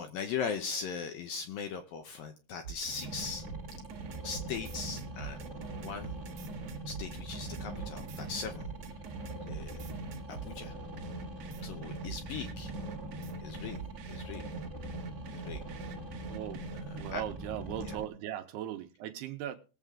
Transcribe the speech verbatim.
Nigeria is uh, is made up of uh, thirty-six states and one state which is the capital, thirty-seven, uh, Abuja. So it's big, it's big, it's big, it's big. Oh, wow, yeah, well, yeah. To- yeah, totally. I think that